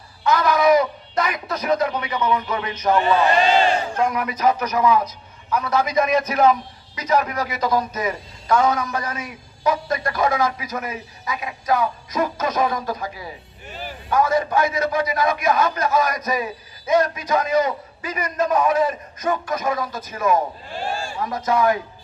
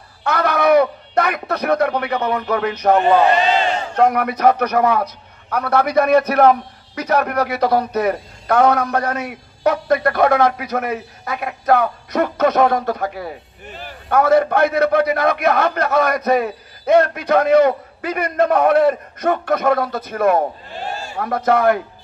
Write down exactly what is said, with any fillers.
আবারও দায়িত্বশীলতার ভূমিকা পালন করবে ইনশাআল্লাহ। সংগ্রামী ছাত্র সমাজ, আমরা দাবি জানিয়েছিলাম বিচার বিভাগীয় তদন্তের, কারণ আমরা জানি প্রত্যেকটা ঘটনার পিছনেই এক একটা সূক্ষ্ম ষড়যন্ত্র থাকে। আমাদের ভাইদের উপর যে নারকীয় হামলা করা হয়েছে এর পিছনেও বিভিন্ন মহলের সূক্ষ্ম ষড়যন্ত্র ছিল। আমরা চাই